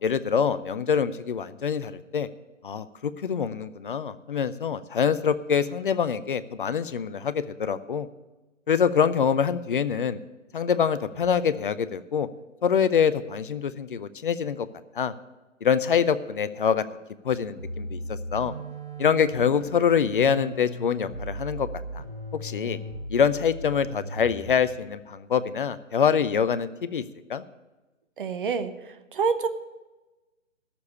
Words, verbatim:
예를 들어 명절 음식이 완전히 다를 때 "아 그렇게도 먹는구나." 하면서 자연스럽게 상대방에게 더 많은 질문을 하게 되더라고. 그래서 그런 경험을 한 뒤에는 상대방을 더 편하게 대하게 되고 서로에 대해 더 관심도 생기고 친해지는 것 같아. 이런 차이 덕분에 대화가 더 깊어지는 느낌도 있었어. 이런 게 결국 서로를 이해하는 데 좋은 역할을 하는 것 같아. 혹시 이런 차이점을 더 잘 이해할 수 있는 방법이나 대화를 이어가는 팁이 있을까? 네. 차이점